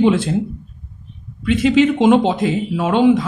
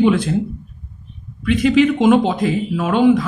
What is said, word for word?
বলেছেন, পৃথিবীর কোনো পথে নরম